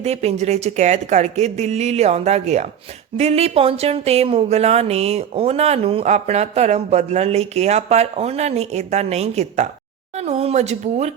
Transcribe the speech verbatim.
ਦੇ ਪਿੰਜਰੇ 'ਚ ਕੈਦ ਕਰਕੇ ਦਿੱਲੀ ਲਿਆਉਂਦਾ ਗਿਆ। ਦਿੱਲੀ ਪਹੁੰਚਣ 'ਤੇ ਮੁਗਲਾਂ ਨੇ ਉਹਨਾਂ ਨੂੰ ਆਪਣਾ ਧਰਮ ਬਦਲਣ ਲਈ ਕਿਹਾ, ਪਰ ਉਹਨਾਂ ਨੇ ਇੱਦਾਂ ਨਹੀਂ ਕੀਤਾ। ਉਹਨਾਂ ਨੂੰ ਮਜਬੂਰ